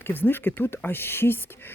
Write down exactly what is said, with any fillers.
Знижки тут аж шість